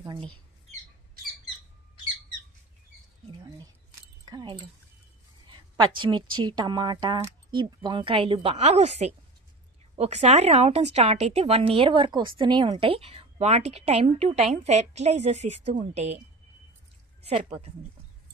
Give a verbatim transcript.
ఇదిగోండి ఇదిగోండి కాయలు, పచ్చిమిర్చి, టమాటా, ఈ వంకాయలు బాగా వస్తాయి. ఒకసారి రావటం స్టార్ట్ అయితే వన్ ఇయర్ వరకు వస్తూనే ఉంటాయి. వాటికి టైం టు టైం ఫెర్టిలైజర్స్ ఇస్తూ ఉంటే సరిపోతుంది.